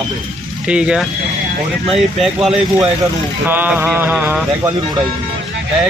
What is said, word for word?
ठीक है। और अपना ये बैक वाला एक वो आएगा रूट, हाँ हाँ हाँ बैक वाली रोड आएगी, बैक